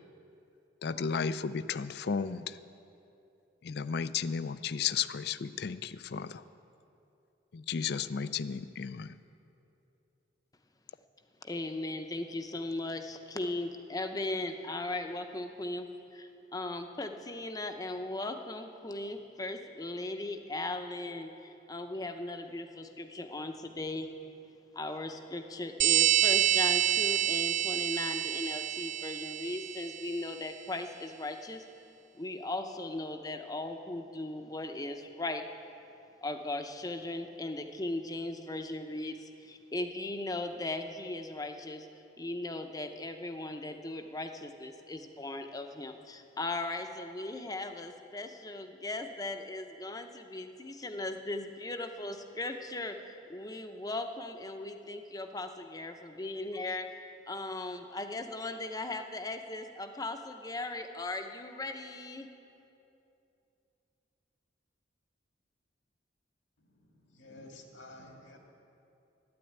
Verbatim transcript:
that life will be transformed. In the mighty name of Jesus Christ, we thank you, Father. In Jesus' mighty name, amen. Amen. Thank you so much, King Eben. All right, welcome, Queen um, Patina, and welcome, Queen First Lady Allen. Uh, we have another beautiful scripture on today. Our scripture is First John two and twenty-nine. The N L T version reads, "Since we know that Christ is righteous, we also know that all who do what is right are God's children." And the King James version reads, "If ye know that he is righteous, ye know that everyone that doeth righteousness is born of him." All right, so we have a special guest that is going to be teaching us this beautiful scripture. We welcome and we thank you, Apostle Gary, for being here. Um, I guess the only thing I have to ask is, Apostle Gary, are you ready? Yes, I am.